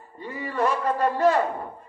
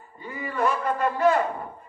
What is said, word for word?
ಈ ಲೋಕದಲ್ಲಿ